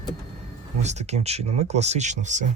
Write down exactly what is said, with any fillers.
Ось таким чином. І класично все.